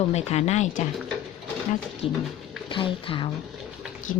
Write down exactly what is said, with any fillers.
ต้มไปทาหน้าจ้ะน่าจะกินไข่ขาวกิน